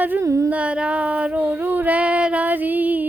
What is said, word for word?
Rundara ro ru re ra ri